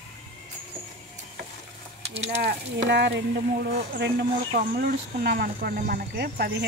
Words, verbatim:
ఇలా ఇలా రెండు మూడు రెండు మూడు కొమ్మలు ఉడుచుకున్నాం అనుకోండి, మనకి పదిహేను